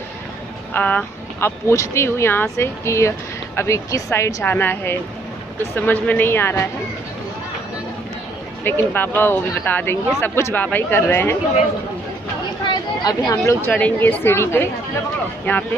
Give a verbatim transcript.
अब पूछती हूँ यहाँ से कि अभी किस साइड जाना है, तो समझ में नहीं आ रहा है, लेकिन बाबा वो भी बता देंगे। सब कुछ बाबा ही कर रहे हैं। अभी हम लोग चढ़ेंगे सीढ़ी पे, यहाँ पे